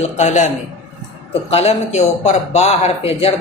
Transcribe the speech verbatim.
कलम, तो कलम के ऊपर बा हर्फ जर